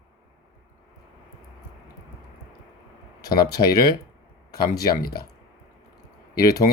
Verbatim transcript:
전압 차이를 감지합니다. 이를 통해